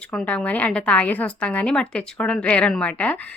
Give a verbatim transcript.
తెచ్చుకుంటాం కానీ అంటే తాగేసి వస్తాం కానీ బట్ తెచ్చుకోవడం రేర్ అనమాట.